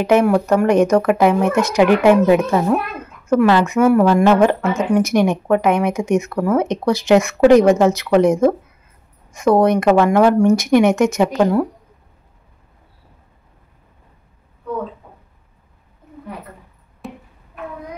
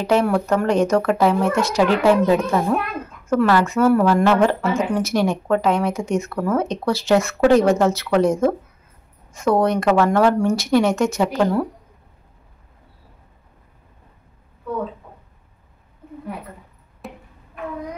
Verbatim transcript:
Time మొత్తంలో ఏదో ఒక టైం అయితే స్టడీ టైం పెడతాను. సో మ్యాక్సిమం వన్ అవర్, అంతకుమించి నేను ఎక్కువ టైం అయితే తీసుకోను. ఎక్కువ స్ట్రెస్ కూడా ఇవ్వదలుచుకోలేదు. సో ఇంకా వన్ అవర్ మించి నేనైతే చెప్పను.